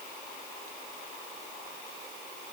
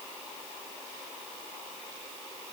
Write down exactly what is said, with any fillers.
(no speech)